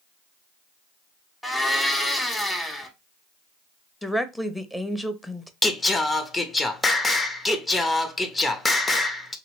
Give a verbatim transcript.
Directly the angel continued. Good job, good job, good job, good job.